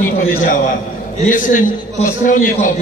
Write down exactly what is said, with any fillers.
powiedziała. Jestem po stronie kobiet.